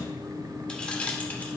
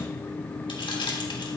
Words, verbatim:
(no speech)